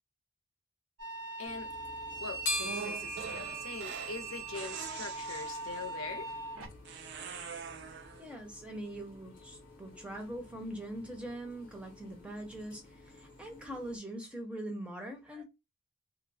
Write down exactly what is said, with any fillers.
And, well, since this is still the same, is the gym structure still there? Yes, I mean, you will travel from gym to gym, collecting the badges, and college gyms feel really modern and